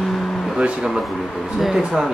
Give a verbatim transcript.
여덟 시간만 돌릴 거고 선택사항이